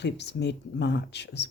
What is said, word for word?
clips mid-March as well.